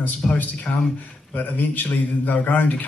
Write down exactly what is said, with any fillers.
supposed to come, but eventually they were going to come.